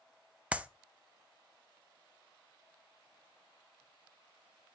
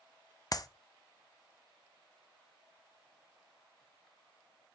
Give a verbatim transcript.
(no speech)